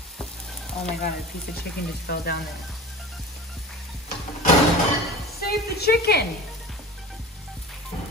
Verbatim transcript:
Oh my God, a piece of chicken just fell down there. Save the chicken!